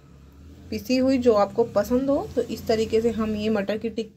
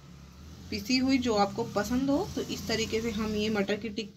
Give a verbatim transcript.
पिसी हुई जो आपको पसंद हो। तो इस तरीके से हम ये मटर की टिक्की